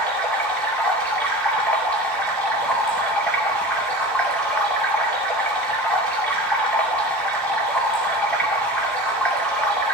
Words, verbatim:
(no speech)